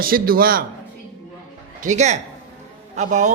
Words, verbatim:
सिद्ध हुआ। ठीक है, अब आओ